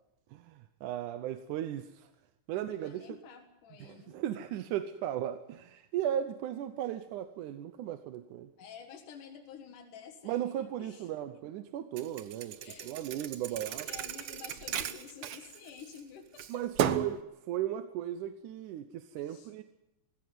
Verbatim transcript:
Ah, mas foi isso. Mas, amiga, Mas deixa, nem eu- papo com ele. deixa eu te falar. E é, depois eu parei de falar com ele, nunca mais falei com ele. É, mas também depois de uma dessa, Mas não foi por isso, não. Depois a gente voltou, né? A gente continuou amigo, blá blá blá. é, amigo, mas foi motivo suficiente, viu? Mas foi, foi uma coisa que, que sempre